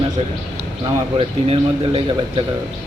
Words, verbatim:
নামার পরে টিনের মধ্যে লেগে বাচ্চাটা